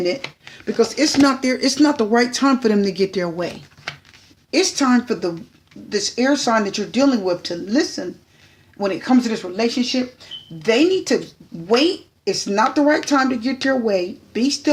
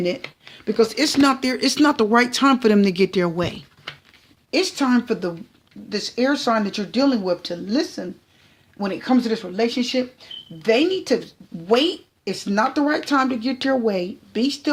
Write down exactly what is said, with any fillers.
it because it's not their, it's not the right time for them to get their way. It's time for the this air sign that you're dealing with to listen when it comes to this relationship. They need to wait. It's not the right time to get their way. Be still.